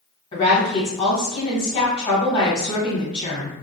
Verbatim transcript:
Eradicates all skin and scalp trouble by absorbing the germ.